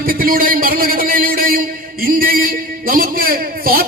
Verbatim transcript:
ജനാധിപത്യത്തിലൂടെയും ഭരണഘടനയിലൂടെയും ഇന്ത്യയിൽ നമുക്ക്